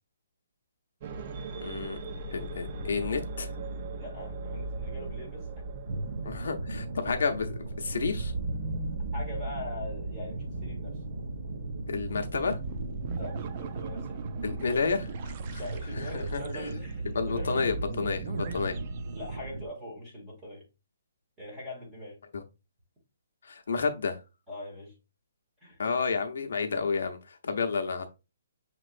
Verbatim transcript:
ايه النت؟ لا، ننزل نجرب نلبس. طب حاجة بس- السرير؟ حاجة بقى، يعني مش السرير نفسه. المرتبة؟ لا، مش المرتبة نفس ال... الملاية؟ لا، مش المراية، السؤال ده مش يبقى البطانية البطانية البطانية. لا، حاجة بتبقى فوق مش البطارية. يعني حاجة عند الدماغ. المخدة. اه يا باشا. اه يا عمي بعيدة أوي يا عم، طب يلا أنا